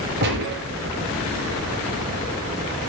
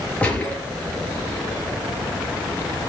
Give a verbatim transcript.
(no speech)